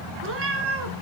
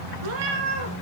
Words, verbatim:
(no speech)